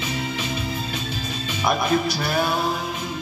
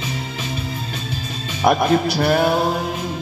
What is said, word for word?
I keep telling